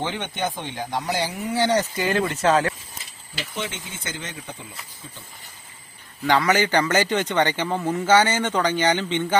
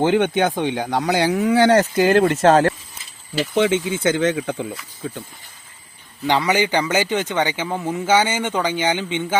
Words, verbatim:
ഒരു വ്യത്യാസവും ഇല്ല. നമ്മൾ എങ്ങനെ സ്കെയിൽ പിടിച്ചാലും മുപ്പത് ഡിഗ്രി ചരിവേ കിട്ടത്തുള്ളൂ കിട്ടും. നമ്മൾ ഈ ടെംപ്ലേറ്റ് വെച്ച് വരയ്ക്കുമ്പോൾ മുൻകാനയിൽ നിന്ന് തുടങ്ങിയാലും പിൻകാന